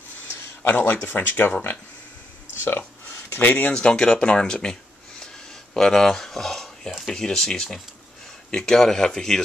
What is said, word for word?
I don't like the French government. So, Canadians, don't get up in arms at me. But, uh, oh, yeah, fajita seasoning. You gotta have fajita